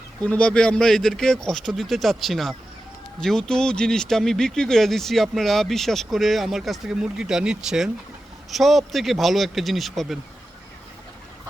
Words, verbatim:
কোনোভাবে আমরা এদেরকে কষ্ট দিতে চাচ্ছি না। যেহেতু জিনিসটা আমি বিক্রি করে দিচ্ছি, আপনারা বিশ্বাস করে আমার কাছ থেকে মুরগিটা নিচ্ছেন, সব থেকে ভালো একটা জিনিস পাবেন।